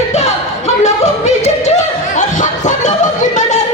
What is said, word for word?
हम लोगों की